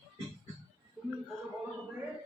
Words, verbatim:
তুমি কথা বলো